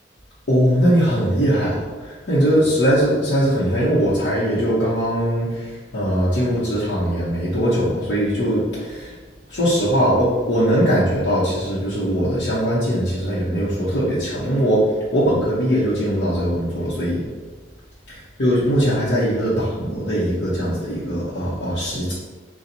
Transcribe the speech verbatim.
哦，那你很厉害哦，那你这个实在是实在是很厉害，因为我才也就刚刚呃进入职场也没多久，所以就说实话，我我能感觉到，其实就是我的相关技能其实也没有说特别强，因为我我本科毕业就进入到这个工作了，所以就目前还在一个打磨的一个这样子的一个呃呃时机。